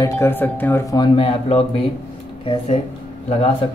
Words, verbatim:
Set कर सकते हैं और फ़ोन में ऐप लॉक भी कैसे लगा सकते हैं।